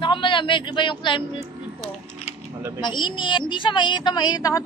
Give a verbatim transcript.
Saka malamig, iba yung climate dito. Malamig. Mainit. Hindi siya mainit na mainit na